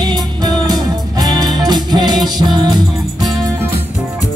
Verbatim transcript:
education.